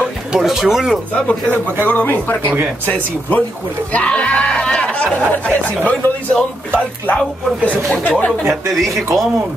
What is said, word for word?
Por chulo. ¿Sabes por qué se me cagó a mí? ¿Por qué? ¿Por qué? Se desinfló el hijo de la... Se desinfló y no dice dónde está el clavo porque se ponchó, loco. Ya te dije cómo.